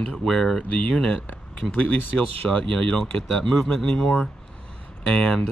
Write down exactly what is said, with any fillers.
where the unit completely seals shut, you know, you don't get that movement anymore, and